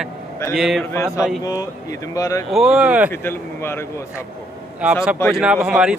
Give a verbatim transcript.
ये फाद भाई को ईद मुबारक, ईद उल फितर मुबारक हो सबको। आप सबको जनाब हमारी